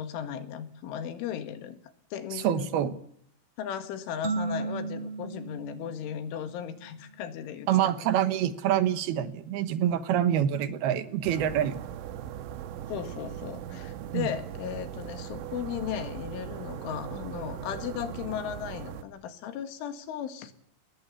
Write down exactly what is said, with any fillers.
さないな玉ねぎを入れるんだって。水そうにそさらすさらさないは自分ご自分でご自由にどうぞみたいな感じで言っう。あ、てまたあ、から。辛み、辛み次第だよね。自分が辛みをどれぐらい受け入れられる。そうそうそう。うん。で、えっとね、そこにね、入れるのが、あの、味が決まらないのか。なんかサルサソース